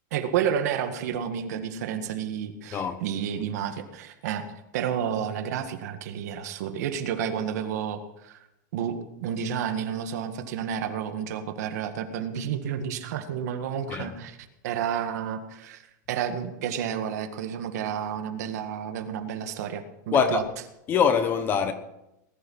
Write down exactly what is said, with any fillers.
Ecco, quello non era un free roaming a differenza di, No. di, di Mafia, eh, però la grafica anche lì era assurda. Io ci giocai quando avevo boh, undici anni, non lo so, infatti non era proprio un gioco per, per bambini di undici anni, ma comunque Eh, era, era piacevole, ecco, diciamo che era una bella, aveva una bella storia, un bel Guarda, plot. io ora devo andare.